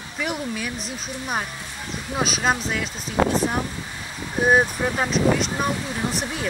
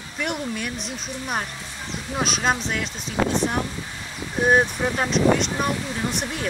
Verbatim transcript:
pelo menos informar, porque nós chegámos a esta situação, defrontámos com isto na altura, não sabíamos.